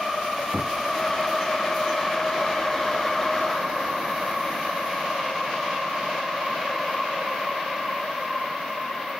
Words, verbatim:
(no speech)